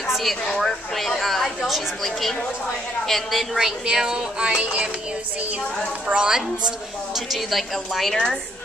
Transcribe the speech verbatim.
See it more when, uh, when she's blinking. And then right now I am using bronzed to do like a liner